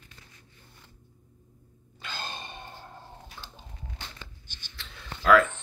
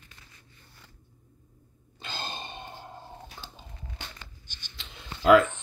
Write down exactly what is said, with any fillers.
Oh, come on. All right.